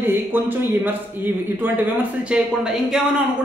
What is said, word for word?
కొంచెం ఈ విమర్శ ఇటువంటి విమర్శలు చేయకుండా ఇంకేమైనా అనుకుంటే